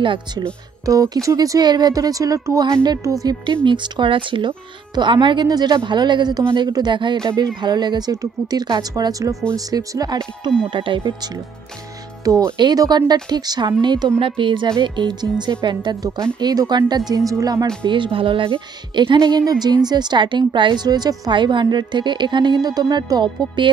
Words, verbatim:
লাগছিল। তো কিছু কিছু এর ভেতরে ছিল two hundred two fifty mixed করা ছিল। তো আমার কিন্তু যেটা ভালো লেগেছে তোমাদেরকে একটু দেখাই, এটা বেশ ভালো লেগেছে, একটু পুঁতির কাজ করা ছিল, ফুল স্লিভ ছিল আর একটু মোটা টাইপের ছিল। তো এই দোকানটার ঠিক সামনেই তোমরা পেয়ে যাবে এই জিন্সের প্যান্টটার দোকান। এই দোকানটার জিন্সগুলো আমার বেশ ভালো লাগে। এখানে কিন্তু জিন্সের স্টার্টিং প্রাইস রয়েছে ফাইভ হান্ড্রেড থেকে। এখানে কিন্তু তোমরা টপও পেয়ে